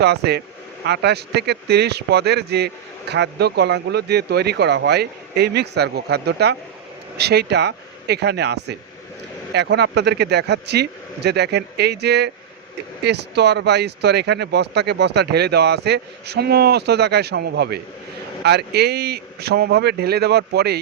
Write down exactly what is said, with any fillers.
আছে আঠাশ থেকে তিরিশ পদের যে খাদ্য কলাগুলো দিয়ে তৈরি করা হয় এই মিক্সার গোখাদ্যটা, সেইটা এখানে আছে। এখন আপনাদেরকে দেখাচ্ছি যে দেখেন এই যে স্তর বা স্তর এখানে বস্তাকে বস্তা ঢেলে দেওয়া আছে সমস্ত জায়গায় সমভাবে, আর এই সমভাবে ঢেলে দেওয়ার পরেই